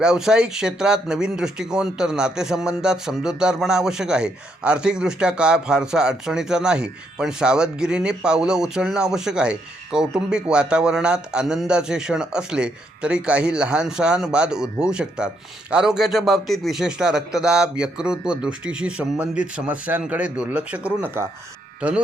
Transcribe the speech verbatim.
व्यावसायिक क्षेत्रात नवीन दृष्टिकोन तर नातेसंबंधात समजूतदारपणा आवश्यक आहे. आर्थिकदृष्ट्या काळ फारसा अडचणीचा नाही, पण सावधगिरीने पावलं उचलणं आवश्यक आहे. कौटुंबिक वातावरणात आनंदाचे क्षण असले तरी काही लहान सहान वाद उद्भवू शकतात. आरोग्याच्या बाबतीत विशेषतः रक्तदाब, यकृत व दृष्टीशी संबंधित समस्यांकडे दुर्लक्ष करू नका. धनु